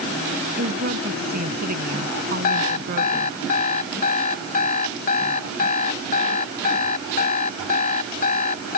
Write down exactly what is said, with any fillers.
Your bread looks to be sitting there, all into broken.